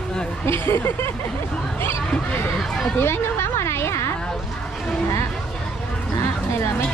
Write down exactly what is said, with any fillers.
Chị bán nước mắm ở đây hả? Đó. Đó, đây là mấy